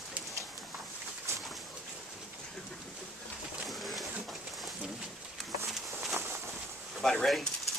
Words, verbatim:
Everybody ready?